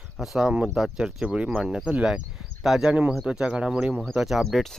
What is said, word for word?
असा मुद्दा चर्चेवेळी मांडण्यात आलेला आहे. ताज्या आणि महत्त्वाच्या घडामोडी, महत्त्वाच्या अपडेट्स